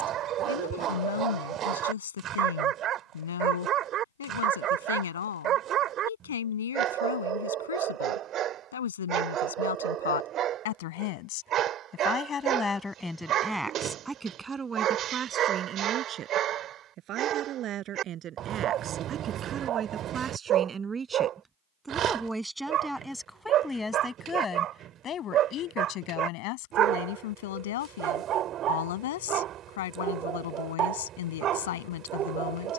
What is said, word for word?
No, it was just the thing. No, it wasn't the thing at all. He came near throwing his crucible. That was the name of his melting pot, at their heads. If I had a ladder and an axe, I could cut away the plastering and reach it. If I had a ladder and an axe, I could cut away the plastering and reach it. The little boys jumped out as quickly as they could. They were eager to go and ask the lady from Philadelphia. "All of us?" cried one of the little boys in the excitement of the moment.